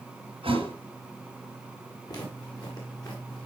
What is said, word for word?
(no speech)